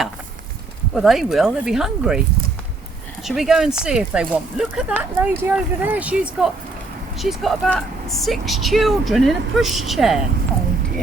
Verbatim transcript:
Well, they will. They'll be hungry. Should we go and see if they want? Look at that lady over there. She's got, she's got about six children in a pushchair. Oh dear.